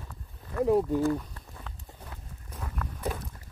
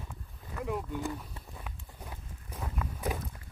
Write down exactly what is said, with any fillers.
Hello, Boo.